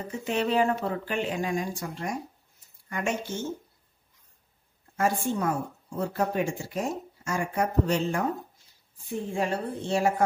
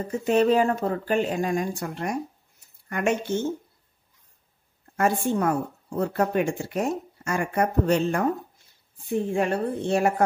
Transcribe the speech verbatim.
அதுக்கு தேவையான பொருட்கள் என்னென்னு சொல்கிறேன். அடைக்கு அரிசி மாவு ஒரு கப் எடுத்திருக்கேன், அரை கப் வெல்லம், சிறிதளவு ஏலக்காய்